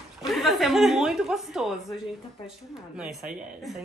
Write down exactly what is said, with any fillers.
Porque você é muito gostoso, a gente tá apaixonado. Não, isso aí é... Isso aí